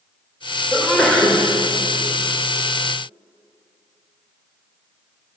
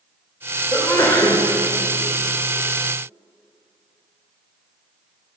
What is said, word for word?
(no speech)